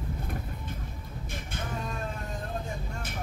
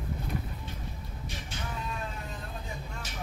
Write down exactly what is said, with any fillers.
(no speech)